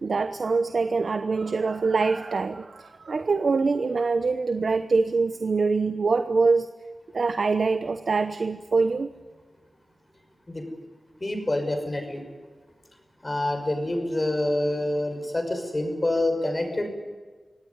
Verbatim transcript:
That sounds like an adventure of a lifetime. I can only imagine the breathtaking scenery. What was the highlight of that trip for you? The people definitely. Uh, they lived uh, such a simple, connected